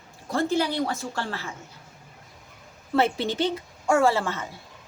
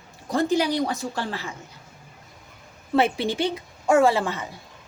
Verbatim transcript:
konti lang yung asukal mahal. May pinipig or wala mahal?